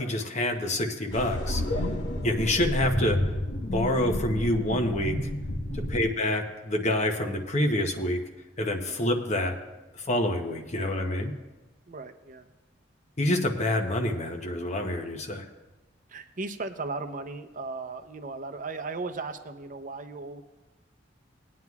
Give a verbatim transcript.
he just had the sixty bucks. You know, he shouldn't have to borrow from you one week to pay back the guy from the previous week and then flip that the following week. You know what I mean? Right, yeah. He's just a bad money manager is what I'm hearing you say. He spends a lot of money, uh, you know, a lot of, I, I always ask him, you know, why you owe